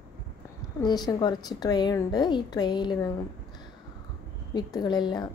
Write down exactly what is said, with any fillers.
അതിനുശേഷം കുറച്ച് ട്രേ ഉണ്ട്. ഈ ട്രേയിൽ വിത്തുകളെല്ലാം